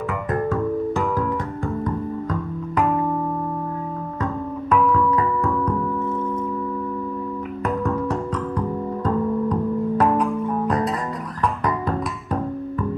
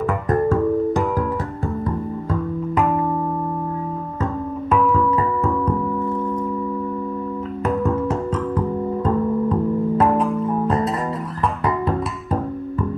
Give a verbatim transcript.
(no speech)